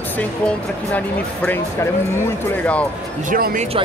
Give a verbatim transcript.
Você encontra aqui na Anime Friends, cara, é muito legal. E geralmente